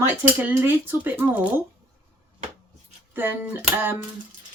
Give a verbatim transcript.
Might take a little bit more than um,